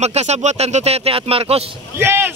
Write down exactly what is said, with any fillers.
Magkasabwat ang Duterte at Marcos? Yes!